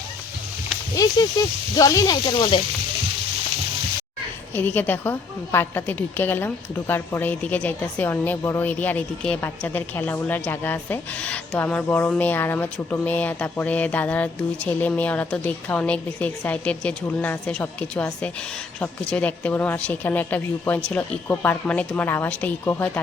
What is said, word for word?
ইস ইস ইস জলই নাই এটার মধ্যে। এদিকে দেখো পার্কটাতে ঢুকে গেলাম, ঢুকার পরে এদিকে যাইতেছে অনেক বড় এরিয়া, আর এদিকে বাচ্চাদের খেলাধুলার জায়গা আছে। তো আমার বড় মেয়ে আর আমার ছোটো মেয়ে, তারপরে দাদার দুই ছেলে মেয়ে, ওরা তো দেখা অনেক বেশি এক্সাইটেড যে ঝুলনা আছে, সব কিছু আছে, সব কিছু দেখতে পারবো। আর সেখানে একটা ভিউ পয়েন্ট ছিল, ইকো পার্ক, মানে তোমার আওয়াজটা ইকো হয়।